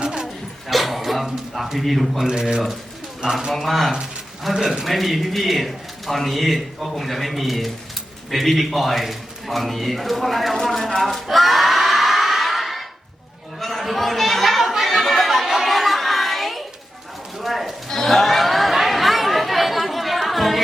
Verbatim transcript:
จะบอกว่ารักพี่ๆทุกคนเลยแบบรักมากๆถ้าเกิดไม่มีพี่ๆตอนนี้ก็คงจะไม่มีเบบี้บิ๊กบอยตอนนี้ทุกคนรักทุกคนนะครับรักผมก็รักทุกคนนะรักทุกคนรักทุกคนรักไหมรักผมด้วย